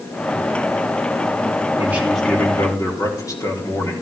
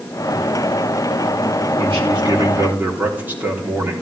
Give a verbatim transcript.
When she was giving them their breakfast that morning,